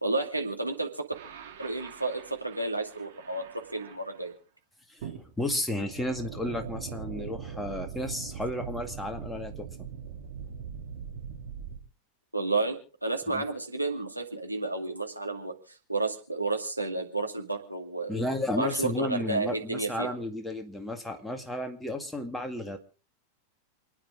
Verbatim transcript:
والله حلو. طب انت بتفكر ايه الف- إيه الفتره الجايه اللي عايز تروح، او هتروح فين المره الجايه؟ بص، يعني في ناس بتقول لك مثلا نروح، آه، في ناس صحابي راحوا مرسى علم قالوا عليها تحفه. والله انا اسمع عنها، بس دي باين من المصايف القديمه قوي، مرسى علم و- وراس وراس وراس البر و- لا لا، وما اعرفش مرسى برضو علم الغردقه ايه مر- الدنيا مرسى علم فيها. جديده جدا. مرسى مرسى علم دي اصلا بعد الغردقه.